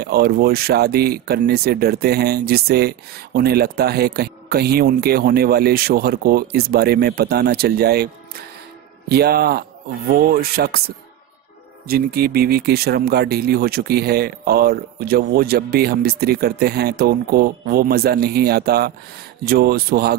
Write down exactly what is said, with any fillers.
और वो शादी करने से डरते हैं, जिससे उन्हें लगता है कहीं कहीं उनके होने वाले शौहर को इस बारे में पता ना चल जाए, या वो शख्स जिनकी बीवी की शर्मगाह ढीली हो चुकी है और जब वो जब भी हम बिस्तरी करते हैं तो उनको वो मज़ा नहीं आता जो सुहाग